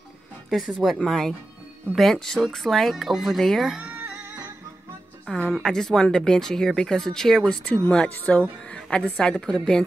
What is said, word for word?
This is what my bench looks like over there. Um, I just wanted a bench here because the chair was too much, so I decided to put a bench